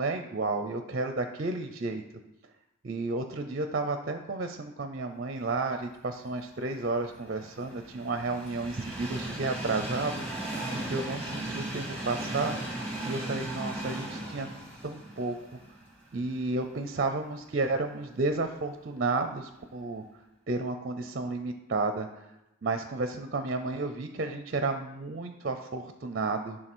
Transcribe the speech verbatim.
é igual, eu quero daquele jeito. E outro dia eu estava até conversando com a minha mãe lá, a gente passou umas três horas conversando, eu tinha uma reunião em seguida, eu cheguei atrasado, porque eu não senti o tempo passar, e eu falei, nossa, a gente tinha tão pouco, e eu pensávamos que éramos desafortunados por ter uma condição limitada, mas conversando com a minha mãe eu vi que a gente era muito afortunado,